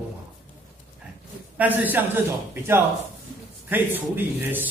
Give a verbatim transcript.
但是像这种比较可以处理你的